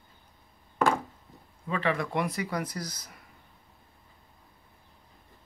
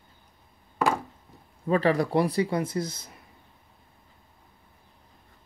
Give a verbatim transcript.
What are the consequences